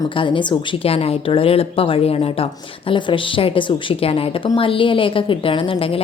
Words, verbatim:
നമുക്കതിനെ സൂക്ഷിക്കാനായിട്ടുള്ള ഒരു എളുപ്പ വഴിയാണ് കേട്ടോ, നല്ല ഫ്രഷായിട്ട് സൂക്ഷിക്കാനായിട്ട്. അപ്പം മല്ലിയിലയൊക്കെ കിട്ടുകയാണെന്നുണ്ടെങ്കിൽ